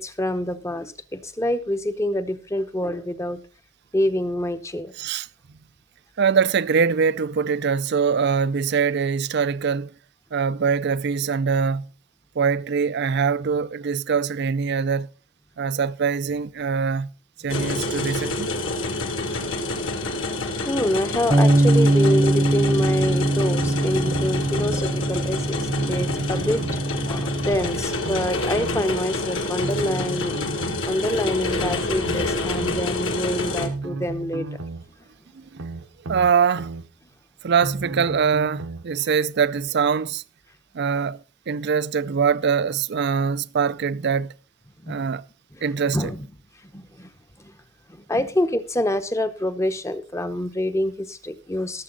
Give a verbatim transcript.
from the past. It's like visiting a different world without leaving my chair. Uh, that's a great way to put it. Uh, so, uh, beside uh, historical uh, biographies and uh, poetry, I have to discuss any other uh, surprising uh, genius to recently. Hmm, I have actually been dipping my toes into philosophical essays. It's a bit dense, but I find myself underlining, underlining passages and then going back to them later. Uh, Philosophical uh, essays that it sounds uh, interested. What uh, s- uh, sparked that uh, interested? I think it's a natural progression from reading history. You